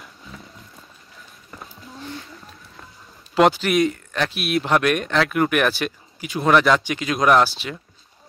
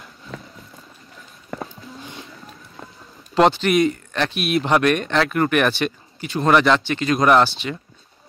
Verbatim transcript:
পথটি একইভাবে এক রুটে আছে, কিছু ঘোড়া যাচ্ছে কিছু ঘোড়া আসছে।